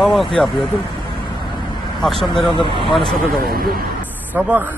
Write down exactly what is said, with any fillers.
Kahvaltı yapıyordum. Akşamları onda Manisa'da da oldu. Sabah